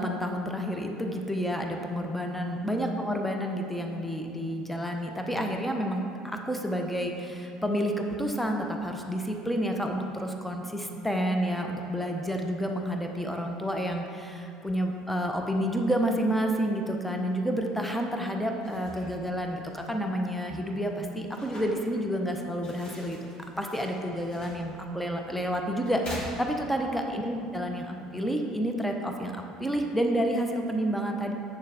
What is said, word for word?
delapan tahun terakhir itu gitu ya, ada pengorbanan, banyak pengorbanan gitu yang di dijalani. Tapi akhirnya memang aku sebagai pemilih keputusan tetap harus disiplin ya Kak, untuk terus konsisten ya, untuk belajar juga menghadapi orang tua yang punya uh, opini juga masing-masing gitu kan, dan juga bertahan terhadap uh, kegagalan gitu. Kakak namanya hidup ya, pasti aku juga di sini juga nggak selalu berhasil gitu, pasti ada kegagalan yang aku le- lewati juga. Tapi itu tadi Kak, ini jalan yang aku pilih, ini trade off yang aku pilih, dan dari hasil penimbangan tadi